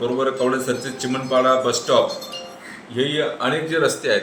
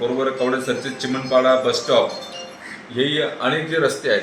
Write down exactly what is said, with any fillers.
बरोबर कवडेसरचे चिमणपाडा bus stop, हेही अनेक जे रस्ते आहेत